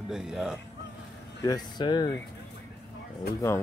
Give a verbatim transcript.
Y'all. Yes, sir. We're going